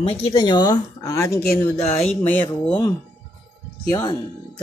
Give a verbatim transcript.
Makikita nyo, ang ating Kenwood ay mayroong, yun,